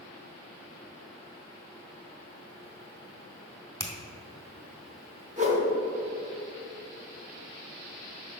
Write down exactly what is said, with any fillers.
(no speech)